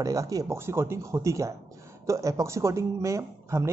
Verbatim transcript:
पड़ेगा कि epoxy coating होती क्या है। तो एपॉक्सी कोटिंग में हमने